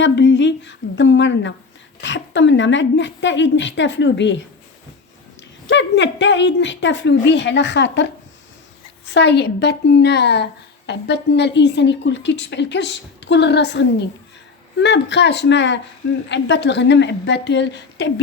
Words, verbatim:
باللي دمرنا تحطمنا، ما عندنا حتى عيد نحتفلوا به، ما عندنا حتى عيد نحتفلوا به على خاطر صاي عباتنا عباتنا الانسان يكون كيتشبع الكرش تكون الراس غني، ما بقاش ما عبات الغنم عبات تعبي